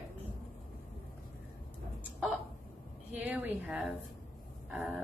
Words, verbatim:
Oh, here we have uh,